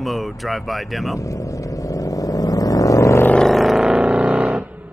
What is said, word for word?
Mode drive-by demo.